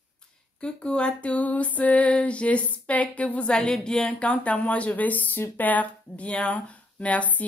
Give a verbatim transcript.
Coucou à tous, j'espère que vous allez bien. Quant à moi, je vais super bien. Merci.